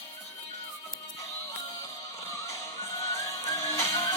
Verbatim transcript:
(no speech)